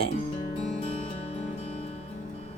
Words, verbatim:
day.